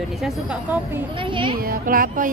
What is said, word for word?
Indonesia suka kopi. Iya, kelapa.